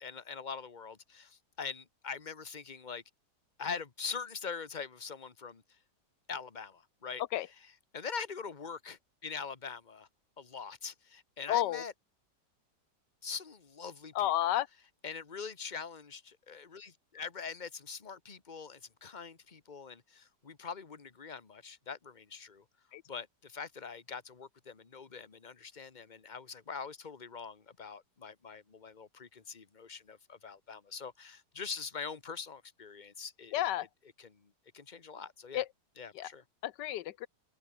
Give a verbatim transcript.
and and a lot of the world. And I remember thinking, like, I had a certain stereotype of someone from Alabama, right? Okay. And then I had to go to work in Alabama a lot, and oh. I met some lovely people. Aww. And it really challenged, it really, I, I met some smart people and some kind people, and we probably wouldn't agree on much. That remains true. Right. But the fact that I got to work with them and know them and understand them, and I was like, wow, I was totally wrong about my my, my little preconceived notion of, of Alabama. So just as my own personal experience, it, yeah. it, it, it can it can change a lot. So yeah, it, yeah, yeah, for sure. Agreed, agreed.